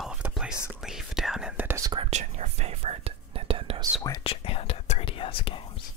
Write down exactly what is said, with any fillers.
all over the place. Leave down in the description your favorite Nintendo Switch and three D S games.